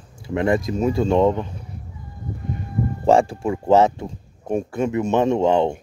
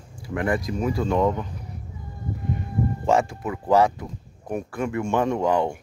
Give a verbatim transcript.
Caminhonete muito nova, quatro por quatro, com câmbio manual.